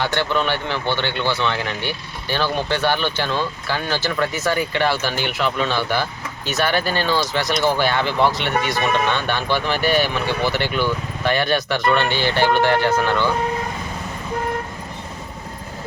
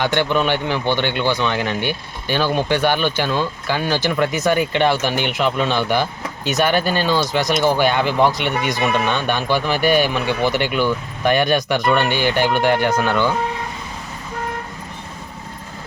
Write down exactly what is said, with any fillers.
ఆత్రేయపురంలో అయితే మేము పూతరేకుల కోసం ఆగానండి. నేను ఒక ముప్పై సార్లు వచ్చాను, కానీ నేను వచ్చిన ప్రతిసారి ఇక్కడే ఆగుతాండి, వీళ్ళ షాప్లోనే ఆగుతా. ఈసారి అయితే నేను స్పెషల్గా ఒక యాభై బాక్సులు అయితే తీసుకుంటున్నా. దానికోసం అయితే మనకి పూతరేకులు తయారు చేస్తారు, చూడండి ఏ టైప్లో తయారు చేస్తున్నారో.